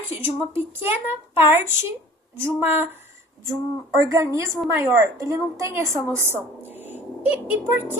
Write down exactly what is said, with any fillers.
de uma pequena parte de, uma, de um organismo maior. Ele não tem essa noção. E, e por que